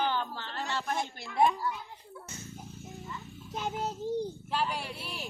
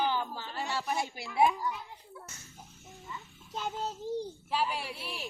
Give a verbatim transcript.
మా నా పని అయిపోయిందా? Cabbage cabbage